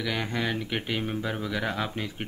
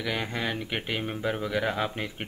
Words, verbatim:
गए हैं इनके टीम मेंबर वगैरह, आपने इसकी